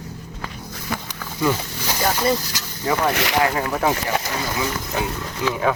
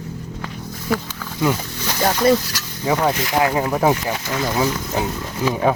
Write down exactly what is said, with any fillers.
นี่จับเลยเดี๋ยวพอจะได้นะไม่ต้องจับนะหนองมันนี่เอ้า